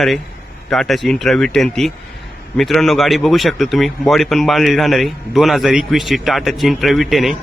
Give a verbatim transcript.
अरे टाटाची intra V ten ती मित्रांनो गाडी बघू शकता तुम्ही, बॉडी पण बांधलेली राहणार आहे. दोन हजार एकवीस ची टाटाची इंट्रा व्ही टेन आहे.